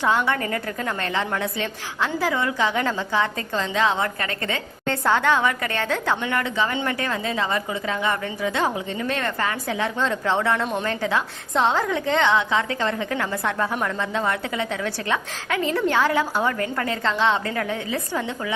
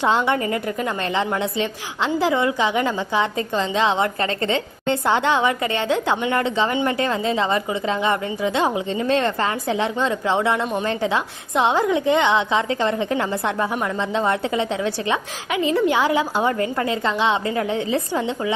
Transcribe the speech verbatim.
ஸ்ட்ராங்கா நின்றுட்டு இருக்கு நம்ம எல்லார் மனசுலயும். அந்த ரோலுக்காக நம்ம கார்த்திக் வந்து அவார்ட் கிடைக்குது. சாதா அவார்ட் கிடையாது, தமிழ்நாடு கவர்மெண்ட்டே வந்து இந்த அவார்ட் கொடுக்குறாங்க அப்படின்றது அவங்களுக்கு இன்னுமே ஃபேன்ஸ் எல்லாருக்குமே ஒரு ப்ரௌடான மொமெண்ட் தான். ஸோ அவர்களுக்கு கார்த்திக் அவர்களுக்கு நம்ம சார்பாக மனமார்ந்த வாழ்த்துக்களை தெரிவிச்சுக்கலாம். அண்ட் இன்னும் யாரெல்லாம் அவார்ட் வின் பண்ணியிருக்காங்க அப்படின்ற லிஸ்ட் வந்து ஃபுல்லாக